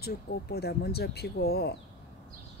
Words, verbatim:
쭉 꽃보다 먼저 피고